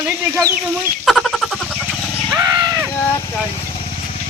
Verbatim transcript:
નહીં દેખાતું તમે